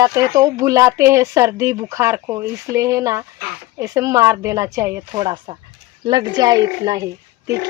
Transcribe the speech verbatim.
आते हैं तो बुलाते हैं सर्दी बुखार को, इसलिए है ना ऐसे मार देना चाहिए, थोड़ा सा लग जाए इतना ही।